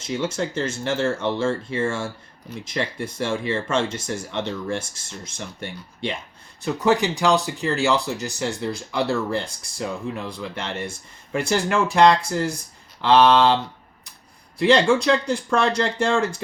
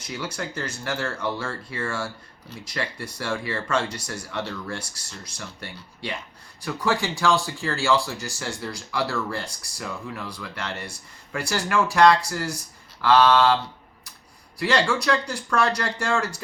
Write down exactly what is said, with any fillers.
It looks like there's another alert here on, let me check this out here. It probably just says other risks or something. Yeah. So Quick Intel Security also just says there's other risks. So who knows what that is. But it says no taxes. Um, so yeah, go check this project out. It's